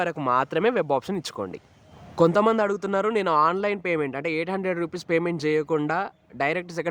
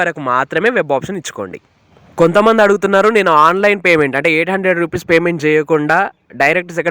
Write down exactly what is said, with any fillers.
వరకు మాత్రమే web option ఇచ్చుకోండి. కొంతమంది అడుగుతున్నారు, నేను ఆన్లైన్ పేమెంట్ అంటే ఎయిట్ హండ్రెడ్ రూపీస్ పేమెంట్ చేయకుండా డైరెక్ట్ సెకండ్